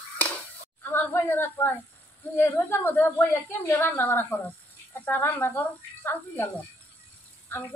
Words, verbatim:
আমার বোনেরা কয় তুই এই রোজার মধ্যে বইয়া কেমনে রান্না বাড়া করস, একটা রান্না কর শান্তি গেল। আমি